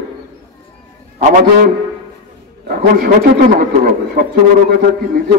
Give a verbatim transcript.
আমাদের এখন সচেতন হতে হবে। সবচেয়ে বড় কথা কি, নিজের